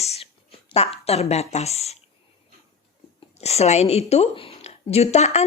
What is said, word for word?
tak terbatas. Selain itu, jutaan